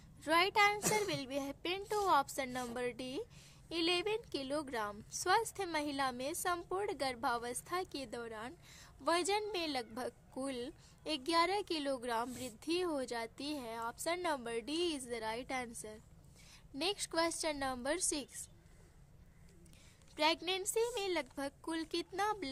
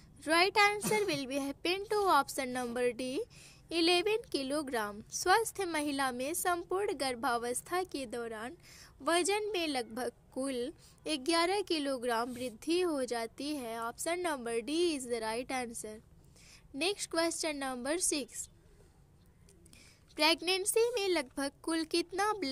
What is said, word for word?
Right answer will be happen to option number D, eleven kilogram. स्वस्थ महिला में संपूर्ण गर्भावस्था के दौरान वजन में लगभग कुल ग्यारह किलोग्राम वृद्धि हो जाती है। Option number D is the right answer. Next question number six, pregnancy में लगभग कुल कितना